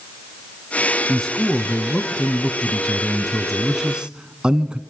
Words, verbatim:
In school they looked and looked at each other until delicious, uncut